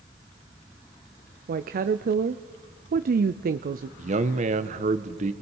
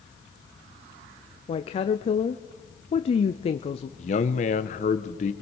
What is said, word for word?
Why, Caterpillar, what do you think goes... Young man heard the deep